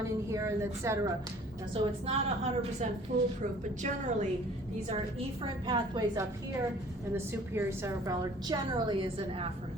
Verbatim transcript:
in here and et cetera. So it's not one hundred percent foolproof, but generally these are efferent pathways up here, and the superior cerebellar generally is an afferent.